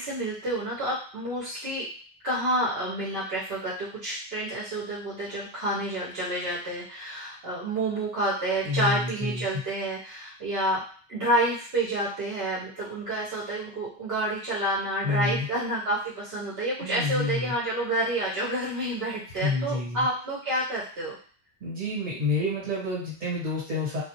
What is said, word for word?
से मिलते हो ना, तो आप मोस्टली कहाँ अ, मिलना प्रेफ़र करते हो? कुछ फ्रेंड्स ऐसे होते हैं, बोलते हैं जब खाने ज चले जाते हैं, अ, मोमो खाते हैं, चाय हुँ, पीने जी। चलते हैं, या ड्राइव पे जाते हैं। मतलब उनका ऐसा होता है, उनको गाड़ी चलाना, ड्राइव हुँ, करना काफ़ी पसंद होता है, या कुछ ऐसे होते हैं कि जी। हाँ, चलो घर ही आ जाओ, घर में ही बैठते हैं। तो जी, जी। आप लोग क्या करते हो? जी, मे मेरे मतलब जितने भी दोस्त हैं वो सा